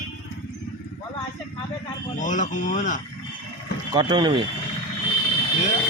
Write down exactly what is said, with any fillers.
কত নিবি?